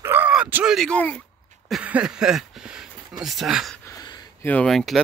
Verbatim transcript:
Oh, Entschuldigung. Ist da hier beim Klettern.